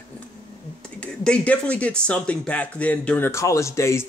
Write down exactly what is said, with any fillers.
they definitely did something back then during their college days